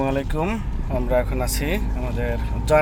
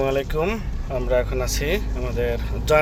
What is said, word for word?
আসসালামু আলাইকুম। আমরা এখন আছি আমাদের